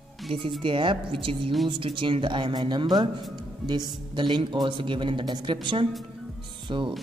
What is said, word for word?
This is the app which is used to change the I M E I number. This the link also given in the description. So